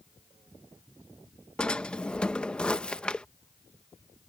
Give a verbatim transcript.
(no speech)